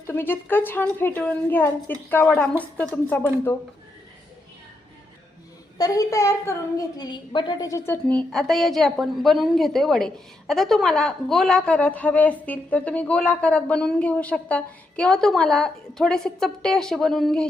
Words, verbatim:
तुम्ही जितकं छान फेटून घ्याल तितका वडा मस्त तुमचा बनतो। तर ही तयार करून घेतलेली बटाट्याची चटणी आता याचे आपण बनवून घेतोय वडे। आता तुम्हाला गोल आकारात हवे असतील तर तुम्ही गोल आकारात बनवून घेऊ शकता किंवा तुम्हाला थोडेसे चपटे असे बनवून घ्यायचे